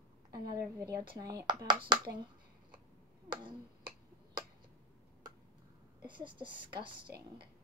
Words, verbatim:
another video tonight about something. Um, this is disgusting.